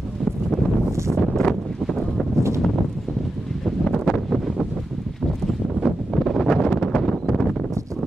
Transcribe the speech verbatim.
(no speech)